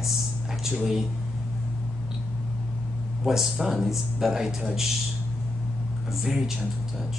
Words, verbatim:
Actually, what's fun is that I touch a very gentle touch.